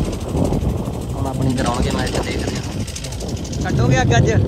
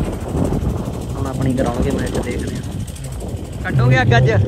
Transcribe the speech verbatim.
हम अपनी कराओगे मैच देखने कटोगे अग अज